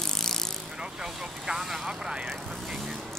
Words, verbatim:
En ook zelfs op die camera afrijden, dat ging.